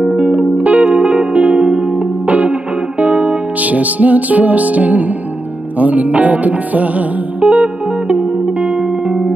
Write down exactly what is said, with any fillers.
Chestnuts roasting on an open fire.